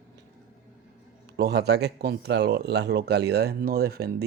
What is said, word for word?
Los ataques contra lo, las localidades no defendidas